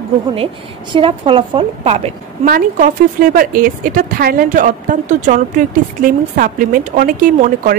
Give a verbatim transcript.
গ্রহণে সেরা ফলাফল পাবেন। মানি কফি ফ্লেভার এস এটা থাইল্যান্ডের অত্যন্ত জনপ্রিয় একটি স্লিমিং সাপ্লিমেন্ট। অনেকেই মনে করে